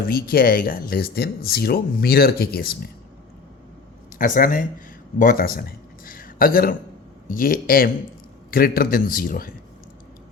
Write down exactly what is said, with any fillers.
We क्या आएगा, less than zero mirror के केस में। आसान है, बहुत आसान है। अगर ये m ग्रेटर देन ज़ीरो है